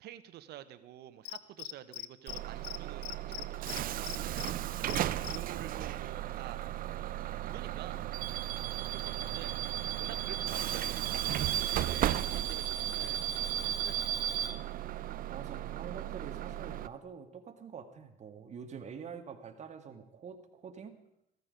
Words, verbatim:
페인트도 써야 되고 뭐 사포도 써야 되고 이것저것 많이 쓰는 작업들이 그런 거를 다 그러니까 했었는데 워낙 그래도 맞아. 그런 것들이 사실 나도 똑같은 것 같아. 뭐 요즘 에이아이가 발달해서 뭐 코, 코딩?